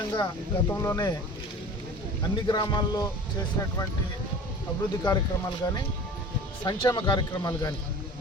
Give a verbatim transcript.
గతంలోనే అన్ని గ్రామాల్లో చేసినటువంటి అభివృద్ధి కార్యక్రమాలు కానీ సంక్షేమ కార్యక్రమాలు కానీ